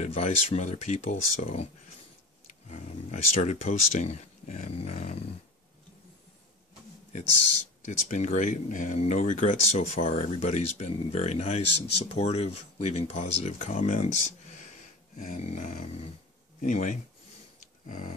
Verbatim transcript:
advice from other people, so um, I started posting, and um, it's it's been great, and no regrets so far. Everybody's been very nice and supportive, leaving positive comments, and um, anyway. Uh,